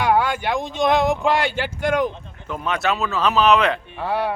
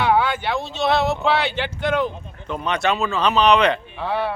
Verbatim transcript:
હા જાવું જો હે ઓ ભાઈ જટ કરો તો માં ચામુંડ નો હામાં આવે. હા